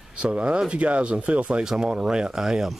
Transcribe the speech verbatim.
So I know if you guys and Phil thinks I'm on a rant, I am.